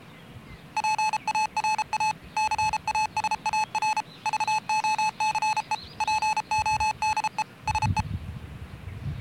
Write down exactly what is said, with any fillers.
(no speech)